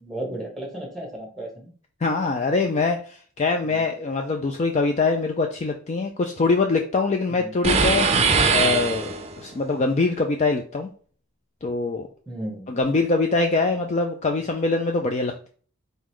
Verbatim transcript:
बहुत बढ़िया कलेक्शन अच्छा है सर आपका ऐसे। हाँ अरे मैं क्या है, मैं मतलब दूसरों की कविताएं मेरे को अच्छी लगती हैं, कुछ थोड़ी बहुत लिखता हूँ, लेकिन मैं हम्म थोड़ी क्या है अ, मतलब गंभीर कविताएं लिखता हूँ। तो हम्म। गंभीर कविताएं क्या है, मतलब कवि सम्मेलन में तो बढ़िया लगती